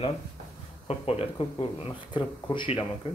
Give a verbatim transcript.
خب qo'yiladi. Ko'p narsa kirib ko'rishinglar mumkin.